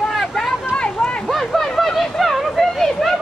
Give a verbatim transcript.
Vai, vai, vai, vai, vai, vai, vai, vai,